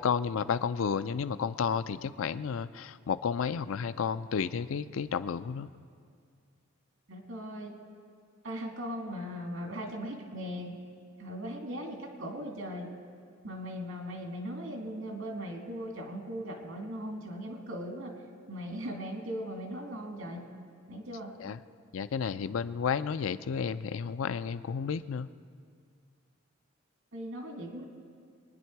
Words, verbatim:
con nhưng mà ba con vừa, nhưng nếu mà con to thì chắc khoảng ờ, một con mấy hoặc là hai con tùy theo cái cái trọng lượng của nó. Hả coi, à, hai con mà mà hai trăm mấy chục ngàn. Trời, bán giá như cắt cổ vậy trời. Mà mày mà mày mày nói bên mày cua chọn cua gạch loại ngon, trời nghe mắc cười quá. Mày mày ăn chưa mà mày nói ngon trời. Mày ăn chưa? Dạ, dạ cái này thì bên quán nói vậy chứ em thì em không có ăn, em cũng không biết nữa. Mày nói vậy cũng